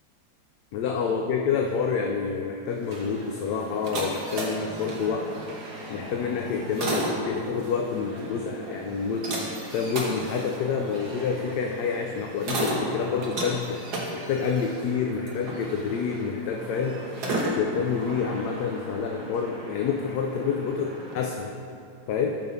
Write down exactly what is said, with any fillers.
لا هو كده كده الحوار يعني محتاج مجهود بصراحة، ومحتاج منك برضه وقت، محتاج منك اهتمام، محتاج تاخد وقت من جزء يعني من جزء ده جزء من حياتك كده موجودة في كائن حي عايش معاك، وأنت كده برضه بجد محتاج أكل كتير، محتاج تدريب، محتاج فاهم تهتم بيه عامة. فلا الحوار يعني ممكن حوار تربية القطط أسهل، فاهم؟